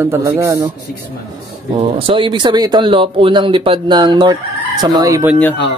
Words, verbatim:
Talaga, no? six months. Oh, so, ibig sabihin itong loop, unang lipad ng north sa mga ibon nyo?